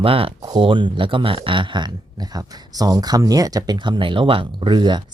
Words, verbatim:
ว่าคนแล้วก็มาอาหารนะครับสองคำนี้จะเป็นคำไหนระหว่างเรือ